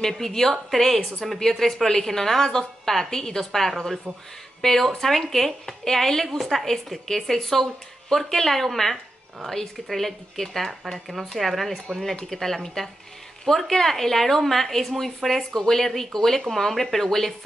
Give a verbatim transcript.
Me pidió tres, o sea, me pidió tres, pero le dije, no, nada más dos para ti y dos para Rodolfo. Pero, ¿saben qué? A él le gusta este, que es el Soul, porque el aroma... Ay, es que trae la etiqueta, para que no se abran, les ponen la etiqueta a la mitad. Porque la, el aroma es muy fresco, huele rico, huele como a hombre, pero huele fresco.